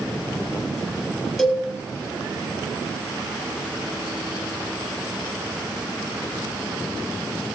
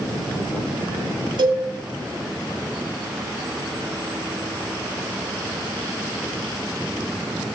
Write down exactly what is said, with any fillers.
(no speech)